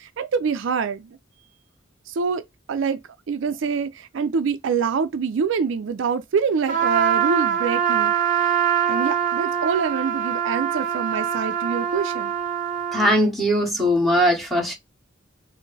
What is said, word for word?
and to be heard. So uh, like you can say, and to be allowed to be human being without feeling like a rule breaking. And yeah, that's all I want to give answer from my side to your question. Thank you so much for